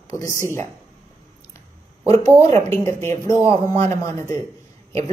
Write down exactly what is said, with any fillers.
புதுசு இல்ல. ஒரு போர் அப்படிங்கிறது எவ்வளோ அவமானமானது,